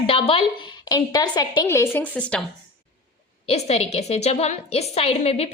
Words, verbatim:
Double intersecting lacing system. इस तरीके से जब हम इस साइड में भी